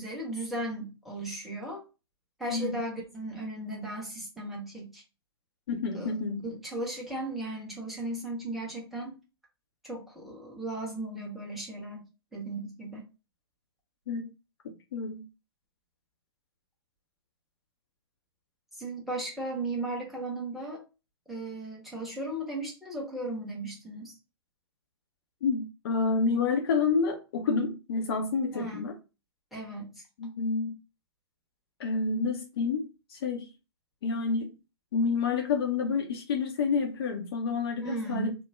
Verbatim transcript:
üzeri düzen oluşuyor. Her şey daha gözünün önünde, daha sistematik. Çalışırken yani çalışan insan için gerçekten çok lazım oluyor böyle şeyler dediğiniz gibi. Siz başka mimarlık alanında e, çalışıyorum mu demiştiniz, okuyorum mu demiştiniz? Aa, mimarlık alanında okudum. Lisansımı bitirdim Ha, ben. evet. Ee, nasıl diyeyim? Şey yani mimarlık alanında böyle iş gelirse ne yapıyorum. Son zamanlarda biraz Hmm. sade